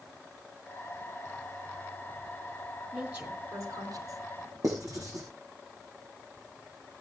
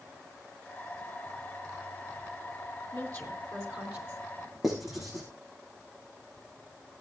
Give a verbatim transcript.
Nature was conscious.